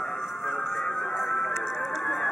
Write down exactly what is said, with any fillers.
(no speech)